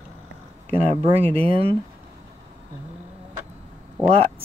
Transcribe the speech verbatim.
Can I bring it in? What?